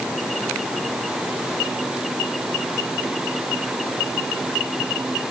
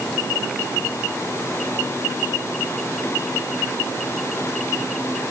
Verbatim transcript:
(no speech)